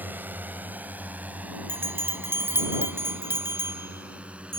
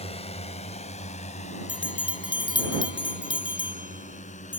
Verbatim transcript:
(no speech)